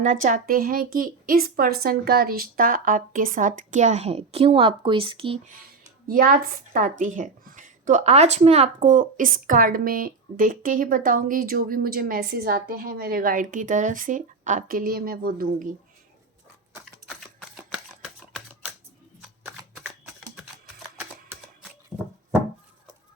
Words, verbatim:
जानना चाहते हैं कि इस पर्सन का रिश्ता आपके साथ क्या है, क्यों आपको इसकी याद सताती है। तो आज मैं आपको इस कार्ड में देख के ही बताऊंगी। जो भी मुझे मैसेज आते हैं मेरे गाइड की तरफ से आपके लिए मैं वो दूंगी।